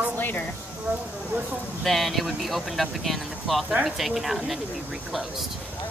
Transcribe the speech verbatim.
later, then it would be opened up again and the cloth would be taken out and then it'd be reclosed.